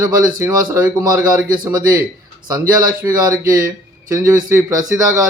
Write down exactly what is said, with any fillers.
శ్రీనివాస రవికుమార్ గారికి, శ్రీమతి సంధ్యాలక్ష్మి గారికి, చిరంజీవి శ్రీ ప్రసిద్ధ గారి